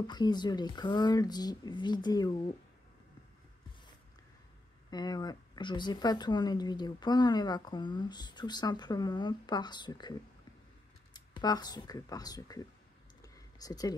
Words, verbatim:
Reprise de l'école, dit vidéo. Et ouais, je n'osais pas tourner de vidéo pendant les vacances, tout simplement parce que, parce que, parce que, c'était les